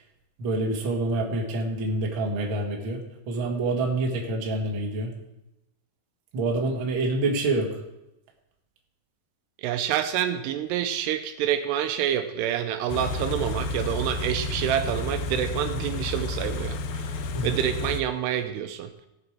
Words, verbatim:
Böyle bir sorgulama yapmayıp dininde kalmaya devam ediyor. O zaman bu adam niye tekrar cehenneme gidiyor? Bu adamın hani elinde bir şey yok. Ya şahsen dinde şirk direktman şey yapılıyor. Yani Allah tanımamak ya da ona eş bir şeyler tanımak direktman din dışılık sayılıyor. Ve direktman yanmaya gidiyorsun.